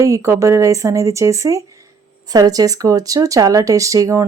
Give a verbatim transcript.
ఈ కొబ్బరి రైస్ అనేది చేసి సర్వ్ చేసుకోవచ్చు. చాలా టేస్టీగా